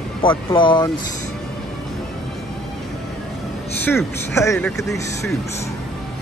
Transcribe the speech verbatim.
pot plants, soups. Hey, look at these soups.